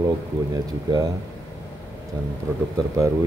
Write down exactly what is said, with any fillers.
logonya juga dan produk terbaru